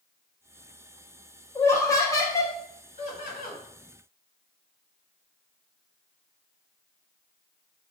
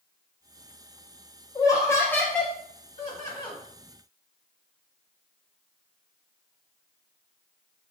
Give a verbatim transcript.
(no speech)